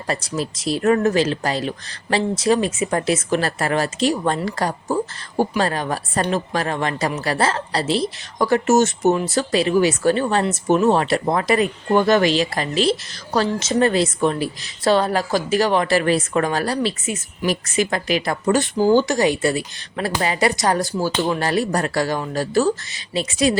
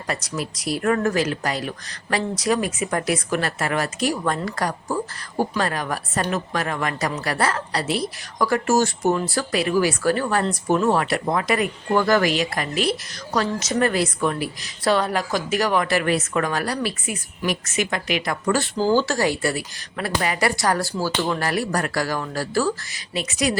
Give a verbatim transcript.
పచ్చిమిర్చి, రెండు వెల్లిపాయలు మంచిగా మిక్సీ పట్టేసుకున్న తర్వాతకి వన్ కప్పు ఉప్మా రవ్వ, సన్న ఉప్మా రవ్వ అంటాం కదా అది, ఒక టూ స్పూన్స్ పెరుగు వేసుకొని వన్ స్పూన్ వాటర్ వాటర్ ఎక్కువగా వేయకండి, కొంచెమే వేసుకోండి. సో అలా కొద్దిగా వాటర్ వేసుకోవడం వల్ల మిక్సీ మిక్సీ పట్టేటప్పుడు స్మూత్గా అవుతుంది. మనకు బ్యాటర్ చాలా స్మూత్గా ఉండాలి, బరకగా ఉండొద్దు. నెక్స్ట్